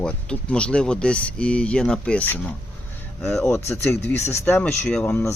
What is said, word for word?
От, тут, можливо, десь і є написано. От, це цих дві системи, що я вам назвав.